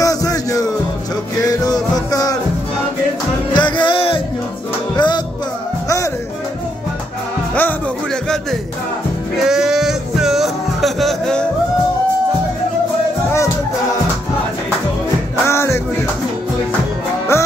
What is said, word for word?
Señor, yo quiero tocar pequeño. ¡Epa! ¡Dale! ¡Vamos, Culiacate! ¡Eso! ¡Dale, Culiacate!